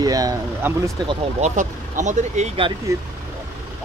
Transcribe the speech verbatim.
Ambulance নিয়ে কথা বলবো। অর্থাৎ আমাদের এই গাড়িটির